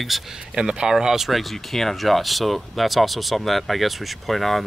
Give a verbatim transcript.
and the powerhouse regs you can't adjust, so that's also something that I guess we should point on.